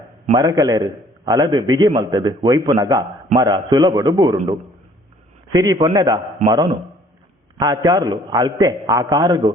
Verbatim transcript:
మరకలేరు అలదు బిಗಿ మಲ್ತದು ವೈಪುನಗ ಮರ ಸುಲಭಡು ಬೂರುಂಡು ಸಿರಿ ಪೊನ್ನೆದ ಮರನು ಆ ಚಾರ್ಲು ಅಲ್ತೆ ಆ ಕಾರುಗು